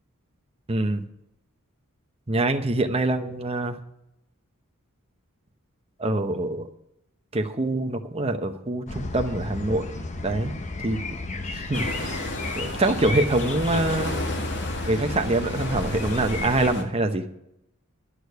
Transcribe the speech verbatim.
Ừ. Nhà anh thì hiện nay đang à, ở cái khu, nó cũng là ở khu trung tâm ở Hà Nội đấy. Thì chắc là kiểu hệ thống à, về khách sạn thì em đã tham khảo là hệ thống nào, thì a hai lăm hay là gì?